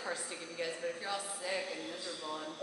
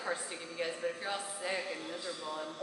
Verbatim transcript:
course to give you guys, but if you're all sick and miserable and